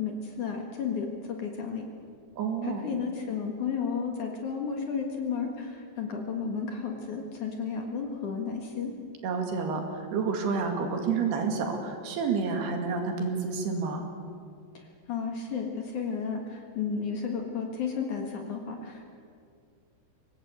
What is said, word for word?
每次啊镇定就给奖励，还可以哦，呢请朋友假装陌生人进门儿，让狗狗慢慢靠近，全程呀温和耐心。了解了。如果说呀，狗狗天生胆小，训练还能让它变自信吗？啊，是有些人啊，嗯，有些狗狗天生胆小的话，